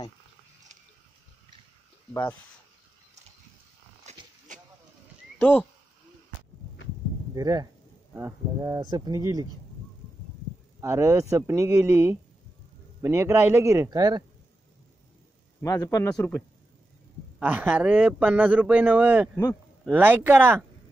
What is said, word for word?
बस तू धीरे लगा सपनी गेली की. अरे सपनी गेली पण एक राहिलं की रे. काय रे? माझं पन्नास रुपये. अरे पन्नास रुपये नव मग लाईक करा.